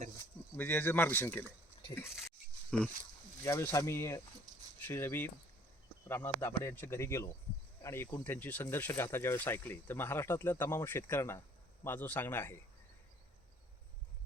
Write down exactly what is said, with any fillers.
म्हणजे याचं मार्गदर्शन केलं. ठीक. ज्यावेळेस आम्ही श्री रवी रामनाथ दाभाडे यांच्या घरी गेलो आणि एकूण त्यांची संघर्ष गाथा ज्यावेळेस ऐकली तर महाराष्ट्रातल्या तमाम शेतकऱ्यांना माझं सांगणं आहे